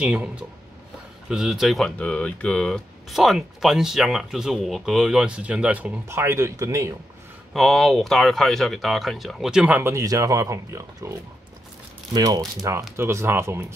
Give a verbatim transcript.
信义红轴，就是这一款的一个算翻箱啊，就是我隔了一段时间再重拍的一个内容。然后我大概开一下给大家看一下，我键盘本体现在放在旁边啊，就没有其他，这个是它的说明书。